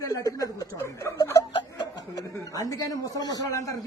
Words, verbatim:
అందుకని ముసలి ముసలి అంటారు.